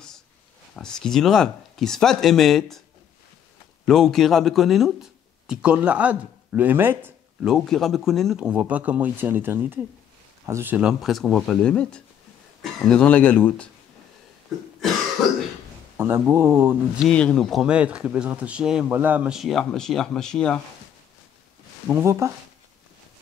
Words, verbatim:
אז כי דין רב, כי שפת אמת לא הוכרה בכוננות, תיקון לעד, le émet, le hokira bekonenut, on ne voit pas comment il tient l'éternité. Hazu Shalom, presque on ne voit pas le émet. On est dans la galoute. On a beau nous dire, nous promettre que Bezrat Hashem, voilà, Mashiach, Mashiach, Mashiach. Mais on ne voit pas.